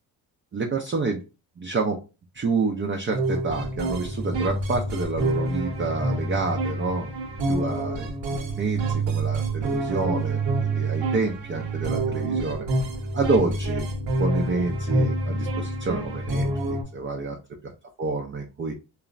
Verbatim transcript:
Le persone, diciamo, più di una certa età, che hanno vissuto gran parte della loro vita legate, no, più ai mezzi come la televisione, quindi ai tempi anche della televisione, ad oggi con i mezzi a disposizione come Netflix e varie altre piattaforme in cui